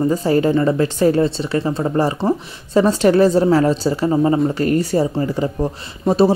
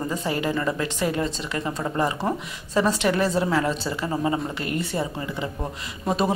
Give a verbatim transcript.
வந்து சைடு என்னோட பெட் சைடில் வச்சுருக்கேன். கம்ஃபர்டபுளாக இருக்கும். செம ஸ்டெரிலைசர் மேலே வச்சுருக்கேன். ரொம்ப நம்மளுக்கு ஈஸியாக இருக்கும் எடுக்கிறப்போ. நம்ம தூங்குற